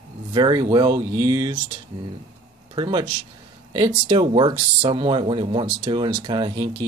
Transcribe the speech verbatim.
very well used. And pretty much, it still works somewhat when it wants to, and it's kind of hinky